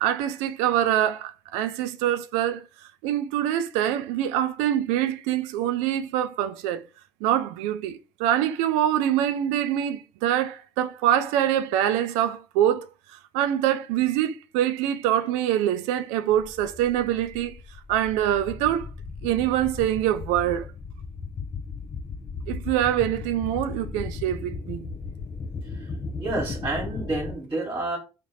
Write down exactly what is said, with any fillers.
artistic our uh, ancestors were. In today's time we often build things only for function, not beauty. Rani Ki Vav reminded me that the past had a balance of both, and that visit quietly taught me a lesson about sustainability, and uh, without anyone saying a word. If you have anything more, you can share with me. Yes, and then there are